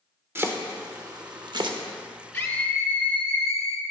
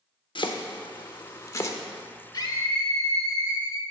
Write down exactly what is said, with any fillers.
(no speech)